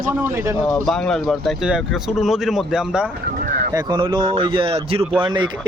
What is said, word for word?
বাংলাদেশ ভারত। তাই তো একটা ছোট নদীর মধ্যে আমরা এখন হইলো ওই যে জিরো পয়েন্ট